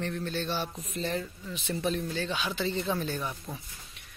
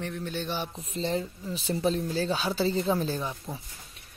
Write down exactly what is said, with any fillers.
में भी मिलेगा आपको, फ्लेयर सिंपल भी मिलेगा, हर तरीके का मिलेगा आपको।